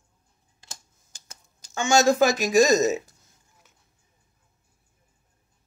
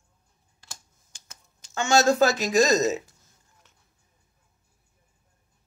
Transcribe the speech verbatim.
I'm motherfucking good.